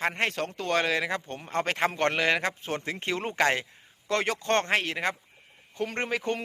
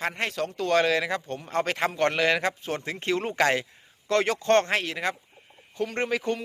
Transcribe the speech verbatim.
พันธุ์ให้สองตัวเลยนะครับผมเอาไปทำก่อนเลยนะครับส่วนถึงคิวลูกไก่ก็ยกคอกให้อีกนะครับคุ้มหรือไม่คุ้ม